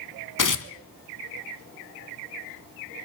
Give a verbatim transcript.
(no speech)